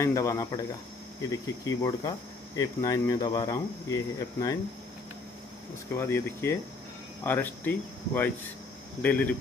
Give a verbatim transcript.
Nine दबाना पड़ेगा। ये देखिए कीबोर्ड का एफ नाइन में दबा रहा हूँ, ये है एफ नाइन। उसके बाद ये देखिए R S T wise daily